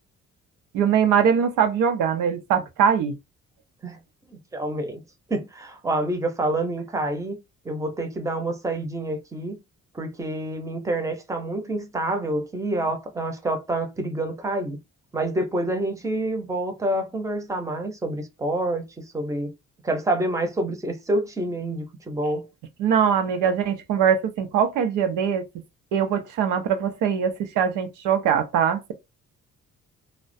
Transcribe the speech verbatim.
E o Neymar, ele não sabe jogar, né? Ele sabe cair. Realmente. Ó, amiga, falando em cair, eu vou ter que dar uma saidinha aqui, porque minha internet está muito instável aqui, ela, tá- eu acho que ela está perigando cair. Mas depois a gente volta a conversar mais sobre esporte, sobre. Quero saber mais sobre esse seu time aí de futebol. Não, amiga, a gente conversa assim, qualquer dia desses, eu vou te chamar para você ir assistir a gente jogar, tá?